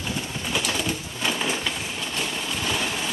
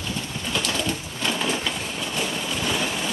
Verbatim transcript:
(no speech)